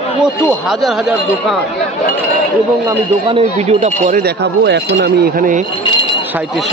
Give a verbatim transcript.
কত হাজার হাজার দোকান, এবং আমি দোকানের ভিডিওটা পরে দেখাবো। এখন আমি এখানে সাইটে